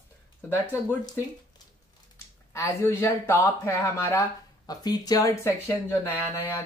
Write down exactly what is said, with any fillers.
So that's a good thing. As usual, top है हमारा featured section जो नया नया